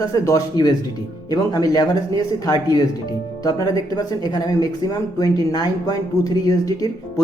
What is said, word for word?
আছে দশ ইউএসডিটি এবং আমি লেভারেজ নিয়েছি থার্টি ইউএসডিটি। তো আপনারা দেখতে পাচ্ছেন এখানে আমি maximum twenty nine point two three ইউএসডিটির